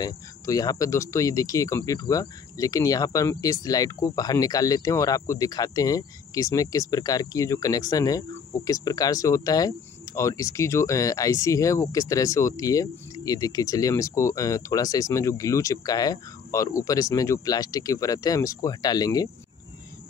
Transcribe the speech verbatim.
तो यहाँ पर दोस्तों ये देखिए कंप्लीट हुआ, लेकिन यहाँ पर हम इस लाइट को बाहर निकाल लेते हैं और आपको दिखाते हैं कि इसमें किस प्रकार की जो कनेक्शन है वो किस प्रकार से होता है और इसकी जो आईसी है वो किस तरह से होती है। ये देखिए, चलिए हम इसको थोड़ा सा इसमें जो ग्लू चिपका है और ऊपर इसमें जो प्लास्टिक की परत है हम इसको हटा लेंगे।